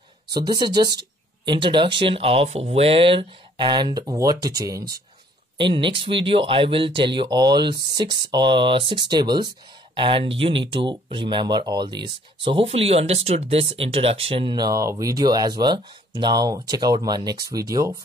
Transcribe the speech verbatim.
So this is just introduction of where and what to change. In next video, I will tell you all six uh, six tables, and you need to remember all these. So hopefully you understood this introduction uh, video as well. Now check out my next video.